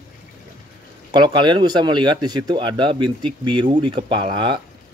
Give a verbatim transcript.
Kalau kalian bisa melihat di situ ada bintik biru di kepala.